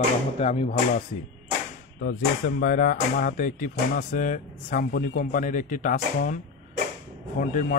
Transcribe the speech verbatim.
রহমতে আমি ভালো আছি। তো জিএসএম ভাইরা, আমার হাতে একটি ফোন আছে, স্যামসং কোম্পানির একটি টাচ ফোন। ফোনটির